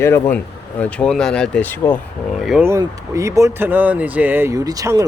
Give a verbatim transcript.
여러분 어, 좋은 날 할 때 쉬고 어, 요건 이 볼트는 이제 유리창을